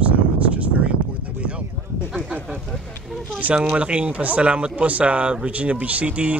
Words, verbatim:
So it's just very important that we help. Isang malaking pasasalamat po sa Virginia Beach City,